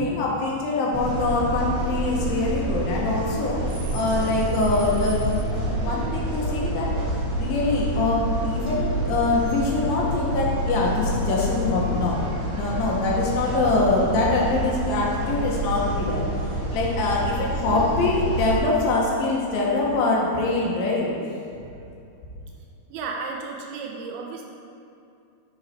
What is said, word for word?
being updated about the country is really good, and also uh, like uh, the one thing to say that really uh, even uh, we should not think that yeah, this is just not no no no that is not uh, that attitude is attitude is not there. Like uh, even hobby develops our skills, develop our brain, right? Yeah, I totally agree. Obviously,